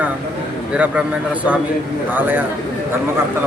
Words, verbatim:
వీరబ్రహ్మేంద్ర స్వామి ఆలయ ధర్మకర్తల